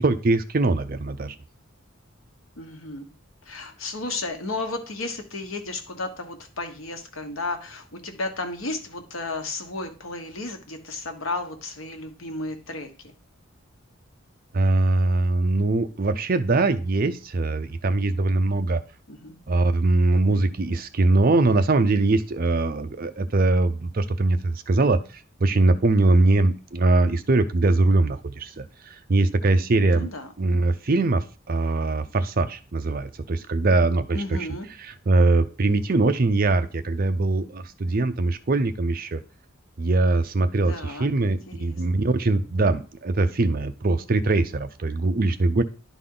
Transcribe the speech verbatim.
Только из кино, наверно, даже. Мгм. Слушай, ну а вот если ты едешь куда-то вот в поездках, да, у тебя там есть вот, э, свой плейлист, где ты собрал вот свои любимые треки? А, ну, вообще, да, есть, э, и там есть довольно много, Мгм. а, м, музыки из кино, но на самом деле есть, э, э, это то, что ты мне т сказала, очень напомнило мне, а, историю, когда за рулем находишься. Есть такая Ну серия, да. м, фильмов, а, "Форсаж" называется. То есть когда, ну, конечно, очень, Мгм. э, примитивно, очень яркие. Когда я был, а, студентом и школьником еще, я смотрел эти Так, фильмы, и мне интересно. очень, да, это фильмы про стритрейсеров, то есть гу уличных гонщиков.